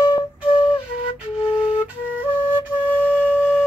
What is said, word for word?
(no speech)